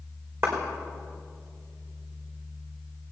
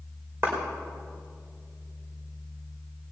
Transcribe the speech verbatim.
(no speech)